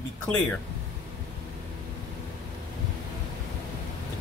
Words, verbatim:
Be clear.